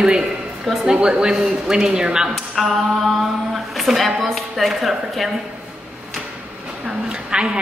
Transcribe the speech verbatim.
Wait, go snake. What when when in your mouth? Um, some apples that I cut up for Kelly. I, I had.